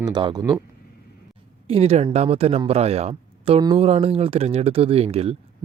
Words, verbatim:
എന്നതാകുന്നു. ഇനി രണ്ടാമത്തെ നമ്പറായ തൊണ്ണൂറാണ് നിങ്ങൾ തിരഞ്ഞെടുത്തത് എങ്കിൽ